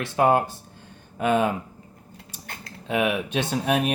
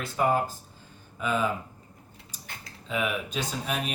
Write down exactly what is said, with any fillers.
stalks, um, uh, just an onion.